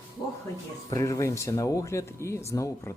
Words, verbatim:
Прервемося на огляд і знову продовжуємо.